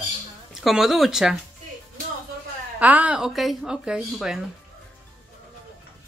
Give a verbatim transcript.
¿Como ducha? Sí, no, solo para... Ah, ok, ok, bueno.